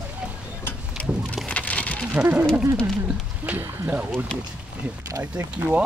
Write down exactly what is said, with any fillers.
No, I think you are.